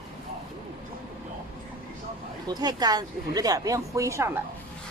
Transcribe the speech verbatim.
土太干，捂着点，别让灰上来。